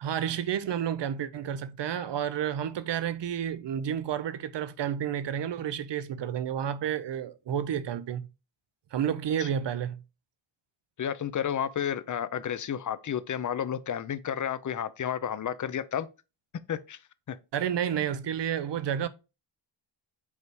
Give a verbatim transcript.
हाँ, ऋषिकेश में हम लोग कैंपिंग कर सकते हैं। और हम तो कह रहे हैं कि जिम कॉर्बेट की तरफ कैंपिंग नहीं करेंगे, हम लोग ऋषिकेश में कर देंगे। वहां पे अ, होती है कैंपिंग, हम लोग किए भी हैं पहले। तो यार तुम कह रहे हो वहां पे अग्रेसिव हाथी होते हैं, मान लो हम लोग कैंपिंग कर रहे हैं और कोई हाथी हमारे पर हमला कर दिया तब? अरे नहीं नहीं, उसके लिए वो जगह